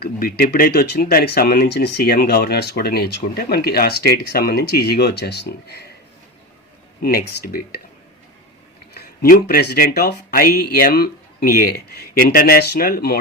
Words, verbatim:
Bit ఎప్పుడైతే వచ్చిందో దానికి సంబంధించిన సీఎం గవర్నర్స్ కూడా నేర్చుకుంటే మనకి ఆ స్టేట్కి సంబంధించి ఈజీగా వచ్చేస్తుంది. Next bit, new president of IMA international